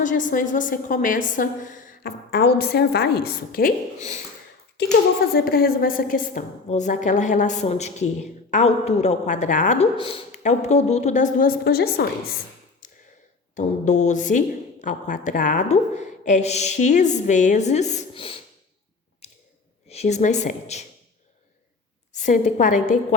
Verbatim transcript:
projeções você começa a, a observar isso, ok? O que, que eu vou fazer para resolver essa questão? Vou usar aquela relação de que a altura ao quadrado é o produto das duas projeções. Então, doze ao quadrado é x vezes x mais sete. cento e quarenta e quatro